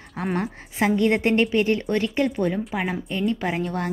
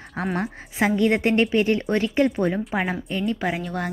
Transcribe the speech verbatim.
അമ്മ സംഗീതത്തിൻ്റെ പേരിൽ ഒരിക്കൽ പോലും പണം എണ്ണി പറഞ്ഞു വാങ്ങി